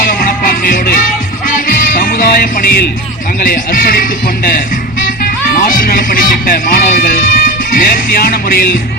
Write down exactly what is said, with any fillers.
மனப்பான்மையோடு சமுதாய பணியில் தங்களை அர்ப்பணித்துக் கொண்ட நாட்டு நலப்பணி திட்ட மாணவர்கள் நேர்த்தியான முறையில்